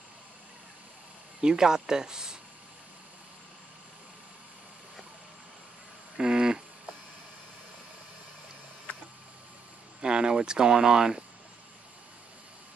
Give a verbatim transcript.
You got this. Hmm. I know what's going on.